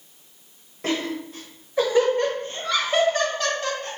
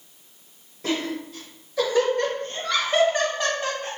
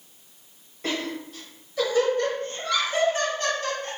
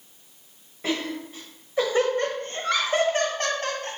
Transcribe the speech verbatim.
(no speech)